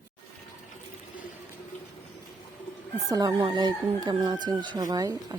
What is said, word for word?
আসসালামু আলাইকুম, কেমন আছেন সবাই?